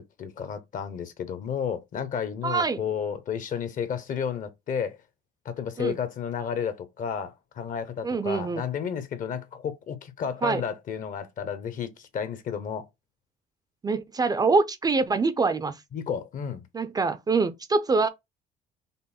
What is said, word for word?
って伺ったんですけども、なんか犬をはい。こう、と一緒に生活するようになって、例えば生うん。活の流れだとか、考え方うんうんとか、うん。なんでもいいんですけど、なんかここ大きく変わったんだはい。っていうのがあったら、ぜひ聞きたいんですけども。めっちゃある。あ、大きく言えばにこあります。にこ、うん。なんか、うん、ひとつは